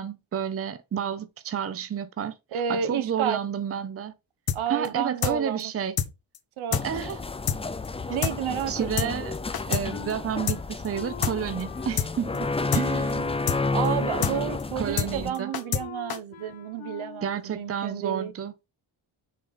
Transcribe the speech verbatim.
böyle bazı çağrışım yapar. Ay Ee, çok işgal. zorlandım ben de. Ay Ha ben evet öyle bir zorlandım. şey. Kusura bakma. Neydi merak Süre ettim. e, zaten bitti sayılır. Koloni. Aa ben- doğru polisi de ben Koloniydi. bunu bilemezdim. Bunu bilemezdim. Gerçekten Mümkün değil. zordu.